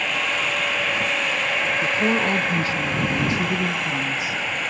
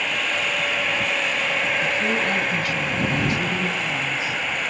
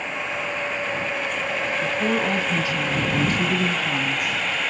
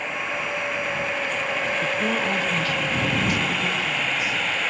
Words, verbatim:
The poor old pensioner entreated in promise.